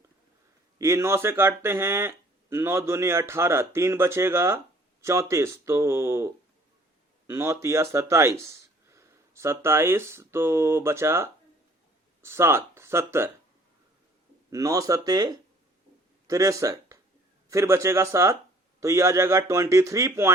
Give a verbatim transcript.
ये नौ से काटते हैं, नौ दूनी अठारह, तीन बचेगा चौंतीस, तो नौ तिया सत्ताईस, सत्ताईस तो बचा सात, सत्तर, नौ सते तिरसठ, फिर बचेगा सात, तो ये आ जाएगा ट्वेंटी थ्री पॉइंट